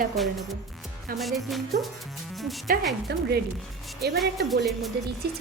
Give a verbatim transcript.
করে নেব। আমাদের কিন্তু পুরটা একদম রেডি। এবার একটা বোলের মধ্যে দিচ্ছি